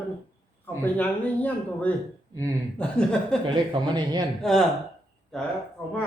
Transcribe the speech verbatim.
เอาไปยังในเฮียนตัวเว้ยอืมก็เลยเข้ามาในเฮียนเออแต่เอามา